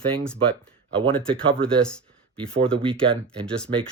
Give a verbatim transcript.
things, but I wanted to cover this before the weekend and just make